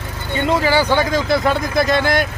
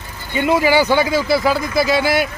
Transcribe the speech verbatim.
ਕਿੰਨੂੰ ਜਿਹੜਾ ਸੜਕ ਦੇ ਉੱਤੇ ਸੜ ਦਿੱਤੇ ਗਏ ਨੇ।